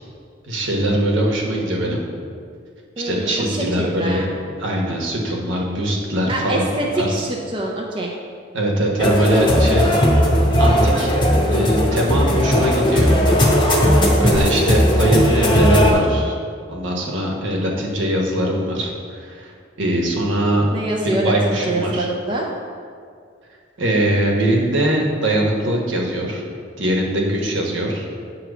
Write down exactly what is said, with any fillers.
Bir şeyler böyle hoşuma gidiyor benim. İşte Hmm, o çizgiler şekilde. böyle aynen sütunlar, büstler Ha, falan o estetik tarz. sütun. Okey. Evet evet yani böyle şey antik e, tema hoşuma gidiyor. Böyle işte bayır evreler var. Ondan sonra e, Latince yazılarım var. E, sonra Ne yazıyor bir Latince baykuşum var. yazılarında? E, birinde dayanıklılık yazıyor. Diğerinde güç yazıyor.